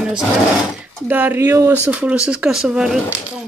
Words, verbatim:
Da Rio eu să folosesc ca să vă arăt